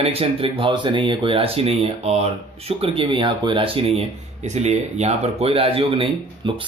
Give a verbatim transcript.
connection त्रिक भाव से नहीं है, कोई राशि नहीं है और शुक्र की भी यहाँ कोई राशि नहीं है, इसलिए यहाँ पर कोई राजयोग नहीं, नुकसान